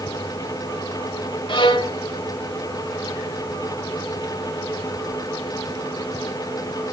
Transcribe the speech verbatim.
(no speech)